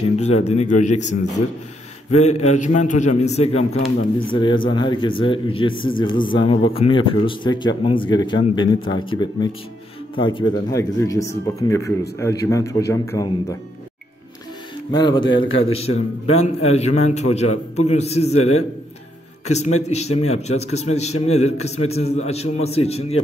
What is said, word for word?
düzeldiğini göreceksinizdir. Ve Ercüment Hocam Instagram kanalından bizlere yazan herkese ücretsiz yıldızlama bakımı yapıyoruz. Tek yapmanız gereken beni takip etmek. Takip eden herkese ücretsiz bakım yapıyoruz Ercüment Hocam kanalında. Merhaba değerli kardeşlerim. Ben Ercüment Hoca. Bugün sizlere kısmet işlemi yapacağız. Kısmet işlemi nedir? Kısmetinizin açılması için